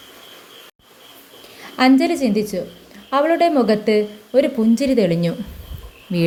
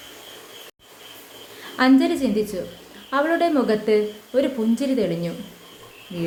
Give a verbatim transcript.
അഞ്ജലി ചിന്തിച്ചു. അവളുടെ മുഖത്ത് ഒരു പുഞ്ചിരി തെളിഞ്ഞു.